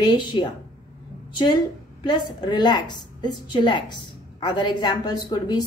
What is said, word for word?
Asia. Chill plus relax is chillax. Other examples could be